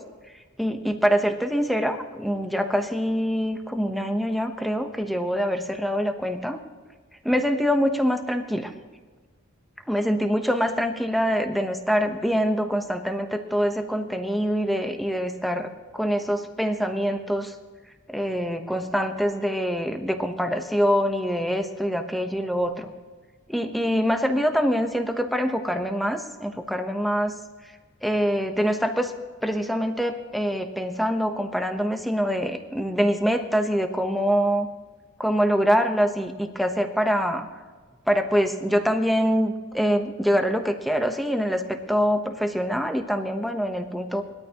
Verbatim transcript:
Y, y para serte sincera, mm, ya casi como un año ya creo que llevo de haber cerrado la cuenta, me he sentido mucho más tranquila. Me sentí mucho más tranquila de, de no estar viendo constantemente todo ese contenido y de, y de estar con esos pensamientos eh, constantes de, de comparación y de esto y de aquello y lo otro. Y, y me ha servido también, siento que para enfocarme más, enfocarme más, eh, de no estar pues precisamente eh, pensando o comparándome, sino de, de mis metas y de cómo, cómo lograrlas y, y qué hacer para... para pues yo también eh, llegar a lo que quiero, sí, en el aspecto profesional y también, bueno, en el punto